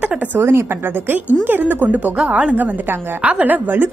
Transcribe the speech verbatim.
கட்ட சோதனை பண்றதுக்கு இங்க இருந்து கொண்டு போக ஆளுங்க வந்துட்டாங்க. அவளை வலு